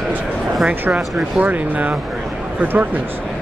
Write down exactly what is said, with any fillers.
Frank Shrasta reporting uh, for Torque News.